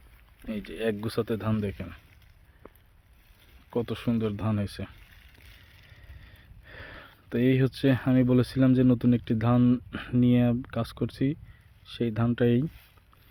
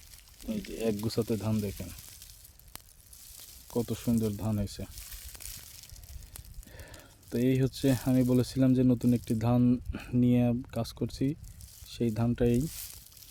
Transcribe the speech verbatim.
এই যে এক গুছাতে ধান দেখেন কত সুন্দর ধান হয়েছে। তো এই হচ্ছে আমি বলেছিলাম যে নতুন একটি ধান নিয়ে কাজ করছি, সেই ধানটাই